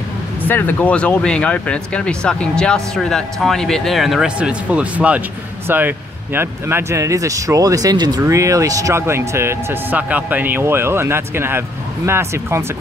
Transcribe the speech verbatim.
Instead of the gauze all being open, it's going to be sucking just through that tiny bit there, and the rest of it's full of sludge. So, you know, imagine it is a straw. This engine's really struggling to, to suck up any oil, and that's going to have massive consequences.